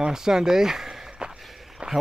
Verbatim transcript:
On Sunday,